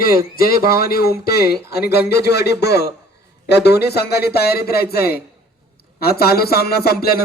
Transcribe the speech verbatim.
जय भवानी उमटे आणि गंगेजवाडी ब या दोन्ही संघांनी तयारीत राहायचं आहे. हा चालू सामना संपल्यानंतर